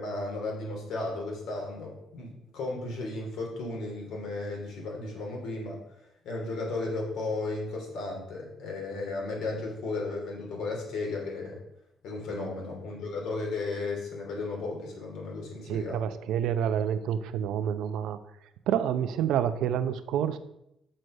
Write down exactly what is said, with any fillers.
ma non ha dimostrato quest'anno, complice gli infortuni, come diceva, dicevamo prima, è un giocatore troppo incostante e a me piace il cuore di aver venduto Kvaratskhelia, che è un fenomeno, un giocatore che se ne vedono pochi secondo me così in Sì, Serie A. Kvaratskhelia era veramente un fenomeno, ma però mi sembrava che l'anno scorso